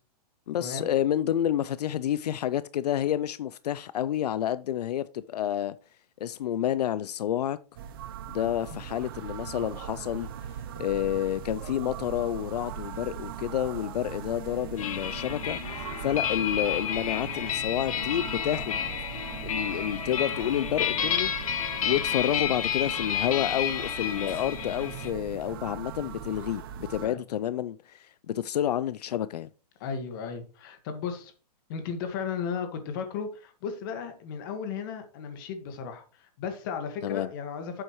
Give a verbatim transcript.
بس تمام. آه، من ضمن المفاتيح دي في حاجات كده هي مش مفتاح قوي على قد ما هي بتبقى اسمه مانع للصواعق. ده في حالة ان مثلا حصل آه، كان في مطرة ورعد وبرق وكده، والبرق ده ضرب الشبكة، فلا ال- المناعات الصواعق دي بتاخد ال- ال- تقدر تقول البرق كله وتفرغه بعد كده في الهواء او في الارض او في او عامة بتلغيه، بتبعده تماما، بتفصله عن الشبكة يعني. ايوه ايوه. طب بص، يمكن ده فعلا اللي انا كنت فاكره. بص بقى، من اول هنا انا مشيت بصراحه. بس على فكره تمام. يعني عايز